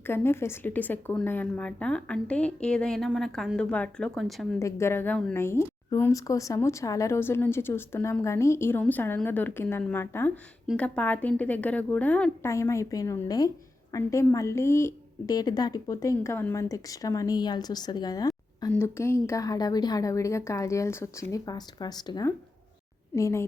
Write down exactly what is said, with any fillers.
ఇక్కడనే ఫెసిలిటీస్ ఎక్కువ ఉన్నాయి అన్నమాట. అంటే ఏదైనా మనకు అందుబాటులో కొంచెం దగ్గరగా ఉన్నాయి. రూమ్స్ కోసము చాలా రోజుల నుంచి చూస్తున్నాం కానీ ఈ రూమ్ సడన్గా దొరికిందనమాట. ఇంకా పాతింటి దగ్గర కూడా టైం అయిపోయి ఉండే, అంటే మళ్ళీ డేట్ దాటిపోతే ఇంకా వన్ మంత్ ఎక్స్ట్రా మనీ ఇవ్వాల్సి వస్తుంది కదా, అందుకే ఇంకా హడావిడి హడావిడిగా కాల్ చేయాల్సి వచ్చింది ఫాస్ట్ ఫాస్ట్గా. నేనైతే